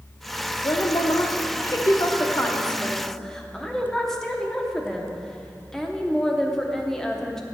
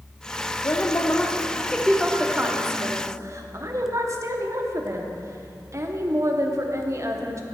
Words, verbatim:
Women mama, I keep up the kindness. I am not standing up for them any more than for any other